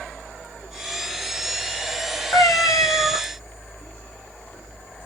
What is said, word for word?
(no speech)